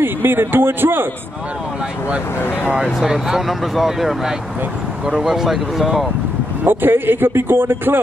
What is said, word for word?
Meaning doing drugs. Alright, so the phone number's all there, man. Go to the website, give us a call. Okay, it could be going to clubs.